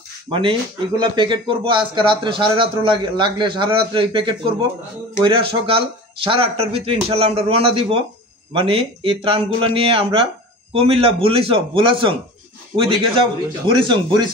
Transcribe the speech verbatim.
মানে এগুলা প্যাকেট করব আজকে রাত্রে সাড়ে রাত্র লাগলে সাড়ে রাত্রে প্যাকেট করব কইরা সকাল সাড়ে আটটার ভিতরে ইনশাল্লাহ আমরা রওনা দিব। মানে এই ত্রাণগুলো নিয়ে আমরা কুমিল্লা বুলিস বুলাসং ওইদিকে যাব বুড়িচং বুড়িচং